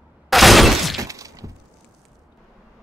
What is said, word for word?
(no speech)